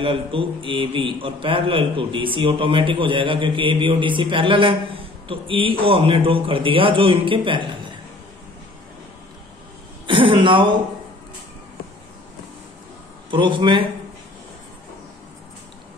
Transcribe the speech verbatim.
Parallel to A B और parallel to D C automatic हो जाएगा क्योंकि ए बी और डी सी पैरेलल है। तो ई ओ हमने ड्रॉ कर दिया जो इनके पैरेलल है। नाउ प्रूफ में